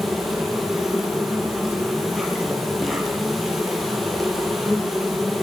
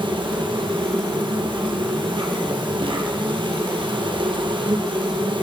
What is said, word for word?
(no speech)